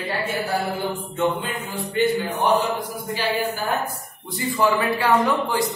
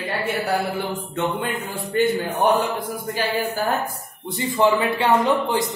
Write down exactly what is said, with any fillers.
क्या किया जाता है, मतलब उस डॉक्यूमेंट में उस पेज में और लोकेशन पे क्या किया जाता है, उसी फॉर्मेट का हम लोग को